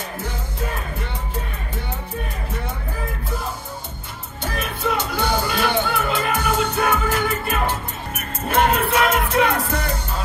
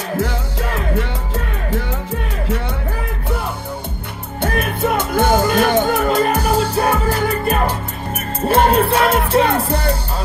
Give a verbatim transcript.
Love, love, love, y'all know what's happening again. Love is on the